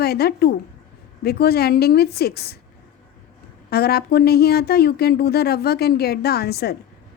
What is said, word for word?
by the two because ending with six. अगर आपको नहीं आता, you can do the rough work and get the answer.